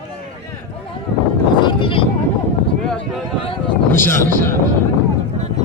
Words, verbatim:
हुशार